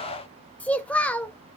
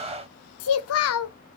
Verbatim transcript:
Ciclo.